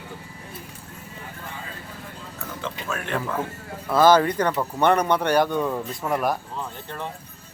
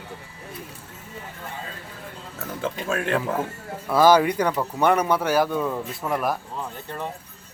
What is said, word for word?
ಹಾಂ ಹಿಡಿತೀನಪ್ಪ. ಕುಮಾರನಿಗೆ ಮಾತ್ರ ಯಾವುದು ಮಿಸ್ ಮಾಡಲ್ಲ.